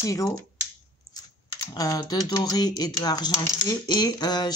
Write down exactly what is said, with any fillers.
kilos euh, de doré et de argenté. Et euh,